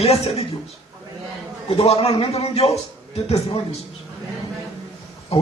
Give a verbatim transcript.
Iglesia de Dios. Cuando va realmente en Dios, tiene testimonio de Jesús.